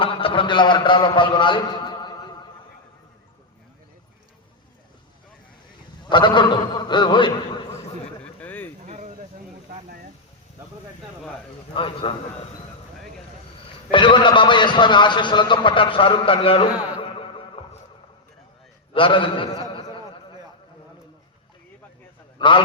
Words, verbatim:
అనంతపురం జిల్లా వారి డ్రాలో పాల్గొనాలి. పదకొండు పెనుగొండ బాబయ్య స్వామి ఆశీస్సులతో పట్టాడు షారూక్ ఖాన్ గారు గారు